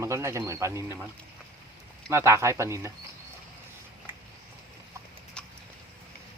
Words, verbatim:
มันก็น่าจะเหมือนปลานิลนะมั้งหน้าตาคล้ายปลานิลนะ